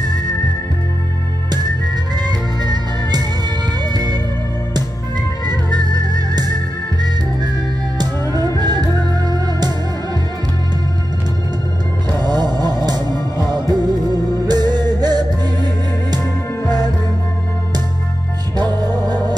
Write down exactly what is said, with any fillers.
밤하늘에 빛나는